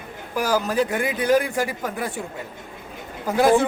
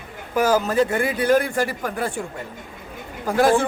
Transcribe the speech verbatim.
प म्हणजे घरी डिलिव्हरीसाठी पंधराशे रुपयाला पंधराशे